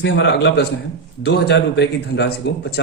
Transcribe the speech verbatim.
इसमें हमारा अगला प्रश्न है, दो हजार रुपए की धनराशि को पचास